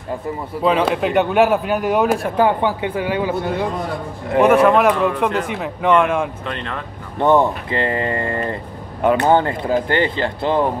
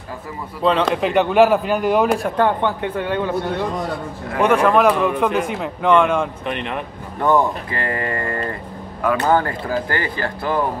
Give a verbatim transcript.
Bueno, espectacular la final de doble, ya está. Juan, ¿querés agregar algo a la final de doble? ¿Otro llamó a la producción? Decime. No, no. ¿Tony nada? No, que armaban estrategias, todo.